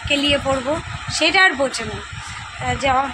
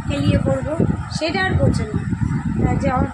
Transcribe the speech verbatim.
কেলিয়ে পড়বো, সেটা আর বোঝে না।